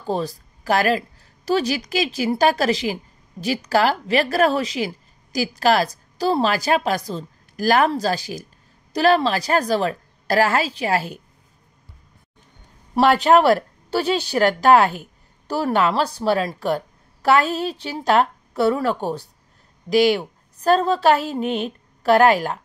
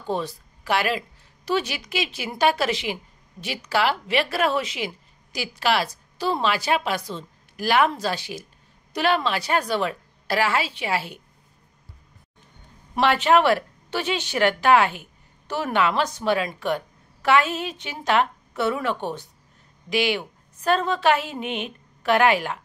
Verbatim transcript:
नकोस, कारण तू जितकी चिंता करशील, जितका व्यग्र होशील, तितकाच तू माझ्यापासून लांब जाशील. तुला माझ्याजवळ राहायचे आहे. माझ्यावर तुझी श्रद्धा आहे. तू नामस्मरण कर. काहीही चिंता करू नकोस. देव सर्व काही नीट करायला